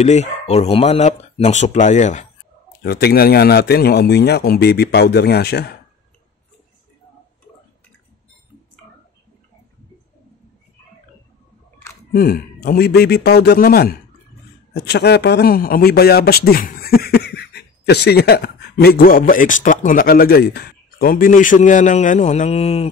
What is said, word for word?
or humanap ng supplier. So, tingnan nga natin yung amoy niya, kung baby powder nga siya. Hmm, amoy baby powder naman. At saka parang amoy bayabas din. Kasi nga may guava extract na nakalagay. Combination nga ng ano, ng